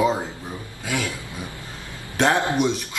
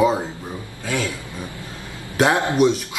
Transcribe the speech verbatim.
Sorry, bro. Damn, man. That was